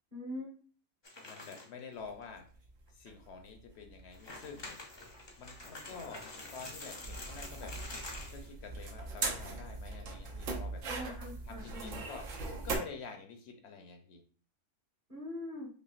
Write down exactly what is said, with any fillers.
อืมมันแบบไม่ได้รอว่าสิ่งของนี้จะเป็นยังไงซึ่งมันมันก็ตอนที่แบบเห็นครั้งแรกก็แบบก็คิดกับตัวเองว่าเราจะทำได้ไหมอะไรเงี้ยพี่พอแบบทำจริงๆก็ก็ไม่ได้ยากอย่างที่คิดอะไรเงี้ยพี่อืม